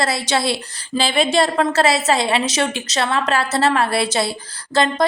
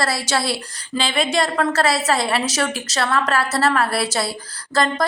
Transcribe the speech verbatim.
करायची आहे, नैवेद्य अर्पण करायचा आहे आणि शेवटी क्षमा प्रार्थना मागायची आहे. गणपती